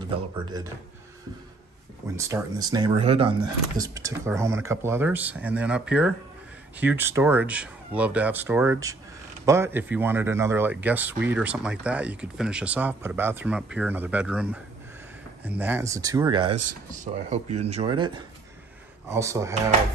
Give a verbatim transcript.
developer did when starting this neighborhood on this particular home and a couple others. And then up here, huge storage. Love to have storage. But if you wanted another like guest suite or something like that, you could finish this off, put a bathroom up here, another bedroom. And that is the tour, guys. So I hope you enjoyed it. Also have